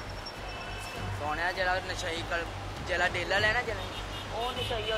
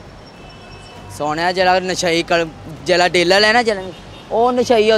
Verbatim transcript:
सोने जेह्ड़ा नशाई जेह्ड़ा डीलर है ना जेह्ड़ा ओह् नशाई